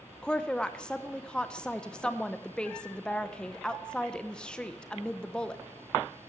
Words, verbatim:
Courfeyrac suddenly caught sight of someone at the base of the barricade outside in the street amid the bullets.